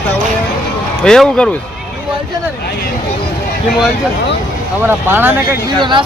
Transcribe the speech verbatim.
એવું કરવું છે અમારા પાણા ને કઈક બીજો